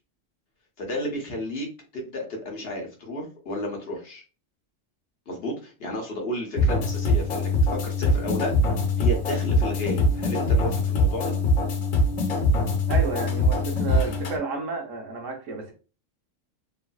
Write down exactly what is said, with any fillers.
فده اللي بيخليك تبدا تبقى مش عارف تروح ولا ما تروحش. مظبوط؟ يعني اقصد اقول الفكره الاساسيه في انك تفكر تسافر او لا هي الدخل في الغالب. هل انت موافق في الموضوع ده؟ ايوه، يعني هو الفكره الفكره العامه آه، انا معاك فيها، بس